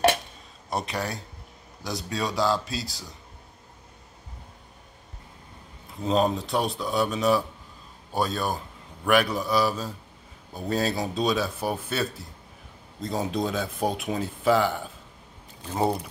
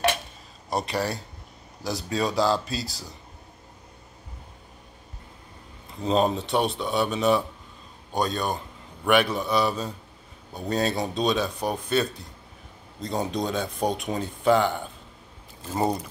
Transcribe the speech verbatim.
Okay, let's build our pizza. Warm the toaster oven up or your regular oven, but we ain't gonna do it at four fifty. We gonna do it at four twenty-five. Remove the